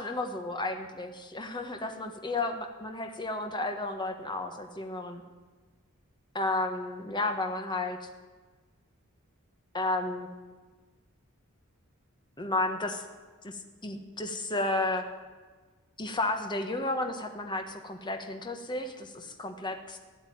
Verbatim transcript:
immer so eigentlich, dass man es eher, man hält es eher unter älteren Leuten aus als jüngeren. Ähm, ja, weil man halt, ähm, man das, das, die, das, äh, die Phase der Jüngeren, das hat man halt so komplett hinter sich. Das ist komplett